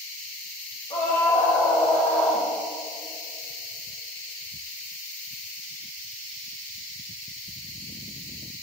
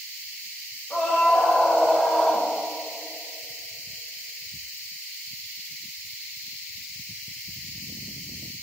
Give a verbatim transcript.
(no speech)